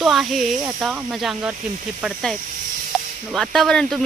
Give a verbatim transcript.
बघतो आहे आता माझ्या अंगावर थेंब थेंब पडतायत. वातावरण तुम्ही